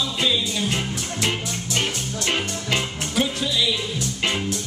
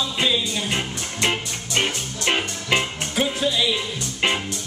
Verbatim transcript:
King. Good for eight.